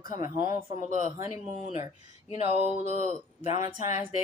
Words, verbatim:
coming home from a little honeymoon or, you know, a little Valentine's Day